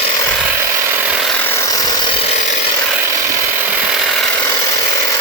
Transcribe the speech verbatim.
(no speech)